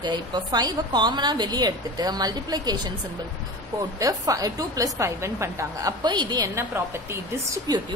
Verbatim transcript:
இப்போ five காமனா வெளியே எடுத்துட்டு மல்டிப்ளிகேஷன் சிம்பிள் போட்டு two plus five ன்னு பண்ணிட்டாங்க. அப்போ இது என்ன ப்ராப்பர்ட்டி? டிஸ்ட்ரிபியூட்டிவ்